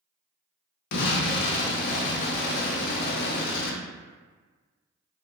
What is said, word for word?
(no speech)